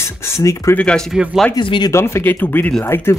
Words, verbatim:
sneak preview, guys. If you have liked this video, don't forget to really like the